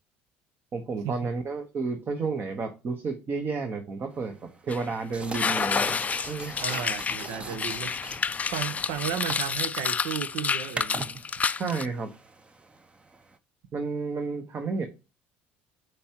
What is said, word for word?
ของผมตอนนั้นก็คือถ้าช่วงไหนแบบรู้สึกแย่ๆหน่อยผมก็เปิดแบบเทวดาเดินดินอะไรอย่างเงี้ยเออเอามาธรรมดาเดินดินเนี่ยฟังฟังแล้วมันทำให้ใจสู้ขึ้นเยอะเลยใช่ครับมันมันทำให้